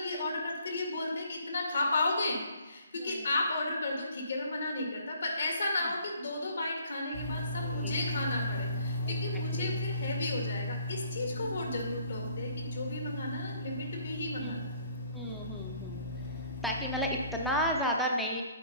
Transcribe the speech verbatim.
ये ऑर्डर करते ये बोलते हैं कि इतना खा पाओगे, क्योंकि आप ऑर्डर कर दो ठीक है मैं मना नहीं करता, पर ऐसा ना हो कि दो दो बाइट खाने के बाद सब मुझे खाना पड़े, लेकिन मुझे फिर हैवी हो जाएगा। इस चीज को बहुत जरूर टोकते हैं कि जो भी मंगाना लिमिट में ही मंगाना, ताकि मतलब इतना ज्यादा नहीं